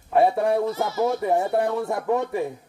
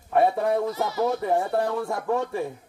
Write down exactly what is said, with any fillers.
Allá trae un zapote, allá trae un zapote.